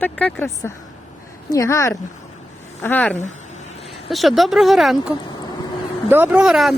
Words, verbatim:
Така краса. Ні, гарно. Гарно. Ну що, доброго ранку. Доброго ранку.